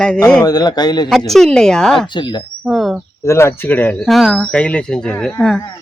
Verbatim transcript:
இதெல்லாம் கையில அச்சு இல்லையா? அச்சு இல்ல. இதெல்லாம் அச்சு கிடையாது, கையில செஞ்சது.